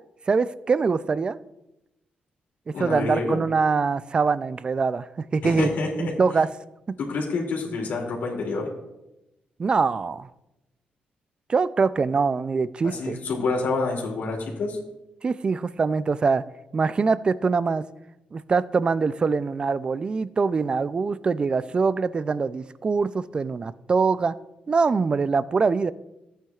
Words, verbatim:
¿Sabes qué me gustaría? Eso de ¿Una andar con jeringuilla? una sábana enredada y togas. ¿Tú crees que ellos utilizan ropa interior? No, yo creo que no, ni de Así, chiste. su buena sábana y sus guarachitos. Sí, sí, justamente, o sea, imagínate tú nada más, estás tomando el sol en un arbolito, bien a gusto, llega Sócrates dando discursos, tú en una toga. No, hombre, la pura vida.